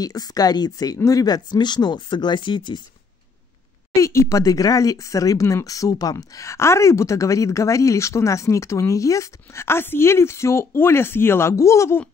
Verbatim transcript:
с корицей. Ну, ребят, смешно, согласитесь. И подыграли с рыбным супом. А рыбу-то, говорит, говорили, что нас никто не ест, а съели все. Оля съела голову,